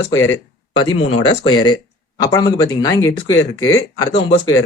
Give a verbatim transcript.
Square பதிமூணோட square. அப்ப நமக்கு பாத்தீங்கன்னா இங்க எட்டு ஸ்கொயர் இருக்கு, அடுத்த ஒன்பது ஸ்கொயர்